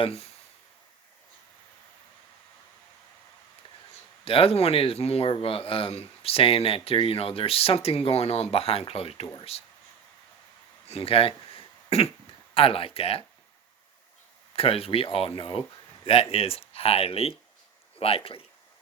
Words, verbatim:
The other one is more of a, um, saying that there, you know, there's something going on behind closed doors. Okay? I like that. Because we all know that is highly likely.